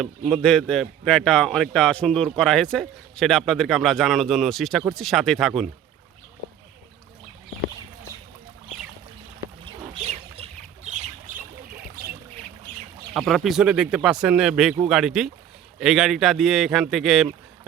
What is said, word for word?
মধ্যে প্রায়টা অনেকটা সুন্দর করা হয়েছে, সেটা আপনাদেরকে আমরা জানানোর জন্য চেষ্টা করছি, সাথেই থাকুন। আপনারা পিছনে দেখতে পাচ্ছেন ভেকু গাড়িটি, এই গাড়িটা দিয়ে এখান থেকে